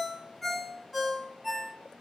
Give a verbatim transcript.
(no speech)